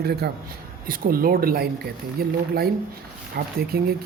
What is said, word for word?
रेखा, इसको load line कहते हैं। ये लोड लाइन आप देखेंगे कि